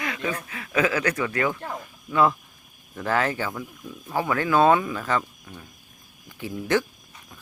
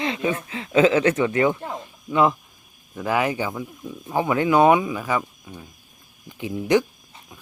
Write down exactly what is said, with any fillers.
เออได้ตัวเดียวเนาะจะได้กับมันเขาไม่ได้นอนนะครับกินดึก